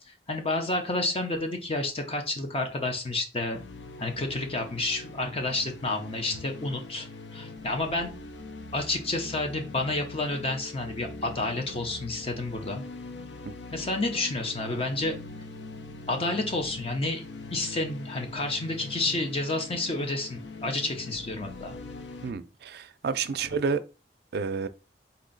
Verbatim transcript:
Hani bazı arkadaşlarım da dedi ki ya işte kaç yıllık arkadaşsın işte hani kötülük yapmış arkadaşlık namına işte unut. Ya ama ben açıkçası hani bana yapılan ödensin hani bir adalet olsun istedim burada. Mesela ne düşünüyorsun abi? Bence adalet olsun ya. Ne isten hani karşımdaki kişi cezası neyse ödesin. Acı çeksin istiyorum hatta. Hmm. Abi şimdi şöyle,